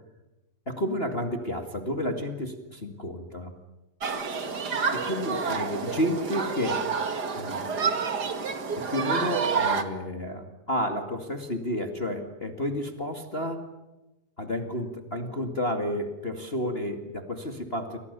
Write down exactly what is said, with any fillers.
È come una grande piazza dove la gente s- si incontra. E quindi eh, gente che più o meno eh, ha la tua stessa idea, cioè è predisposta ad incont- a incontrare persone da qualsiasi parte